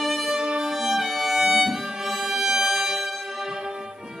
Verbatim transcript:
(no speech)